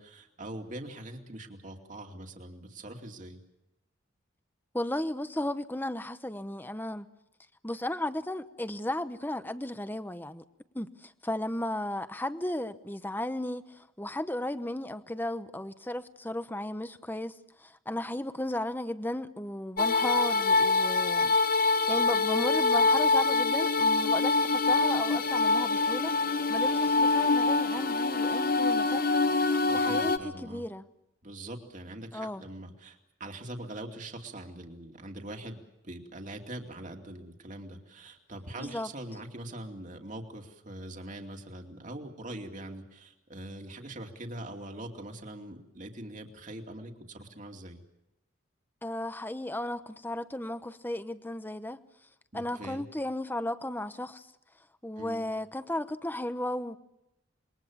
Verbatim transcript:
أو بيعمل حاجات أنتِ مش متوقعاها مثلًا، بتتصرّفي إزاي؟ والله بُص، هو بيكون على حسب يعني أنا بُص، أنا عادةً الزعل بيكون على قد الغلاوة يعني، فلمّا حد بيزعّلني وحد قريب مني أو كده و أو يتصرّف تصرُّف معايا مش كويس، أنا حقيقي باكون زعلانة جدًا وبانهار و يعني ب بامُر بمرحلة صعبة جدًا ما باقدرش أتخطاها أو أطلع منها بسهولة، ما دام الشخص ده فعلًا غالي عندي وقيمته ومكانته في حياتي آه، كبيرة. بالضبط، يعني عندِك حق آه. لمّا على حسب غلاوة الشخص عند ال عند الواحد بيبقى العتاب على قد الكلام ده. طب هل حصل بالضبط. معاكِ مثلًا موقف زمان مثلًا أو قريب يعني آآ لحاجة شبه كده أو علاقة مثلًا لقيتِ إن هي بتخيّب أملِك واتصرّفتِ معاها إزاي؟ آآ حقيقي آه، أنا كنت اتعرّضت لموقف سيء جدًا زي ده. أنا فين؟ كنت يعني في علاقة مع شخص إمم. وكانت علاقتنا حلوة